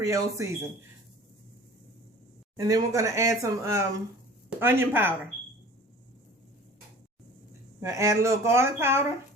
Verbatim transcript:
Creole season. And then we're going to add some um, onion powder. We're going to add a little garlic powder.